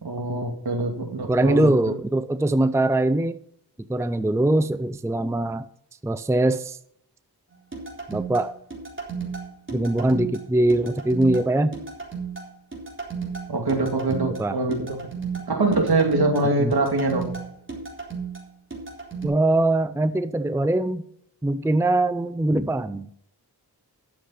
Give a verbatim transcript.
Oh, oke, udah, udah Kurangi dulu. keluar. Untuk, untuk sementara ini dikurangi dulu se- selama proses Bapak penyembuhan di, di rumah sakit ini ya Pak ya. Oke dok, oke dok, Itu kalau Pak. gitu dok. Kapan dok saya bisa mulai terapinya dok? Oh, nanti kita diorin mungkinan minggu depan.